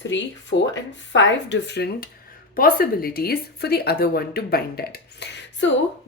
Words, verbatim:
three, four and five different possibilities for the other one to bind at. So